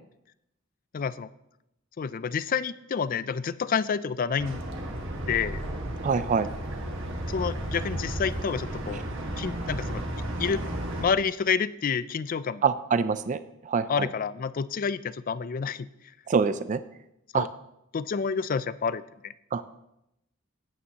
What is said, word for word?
だからその、そうですね、ま、実際に行ってもね、だからずっと監視されるってことはないんで、はいはい。その逆に実際行った方がちょっとこう、きんなんかその、いいる周りに人がいるっていう緊張感もあ、ありますね。はいはい。あるから、ま、どっちがいいってのはちょっとあんま言えない。そうですよね。そう、あ、どっちも良し悪しやっぱあるってね。あ